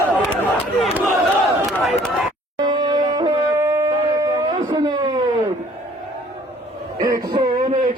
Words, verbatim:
একশো অনেক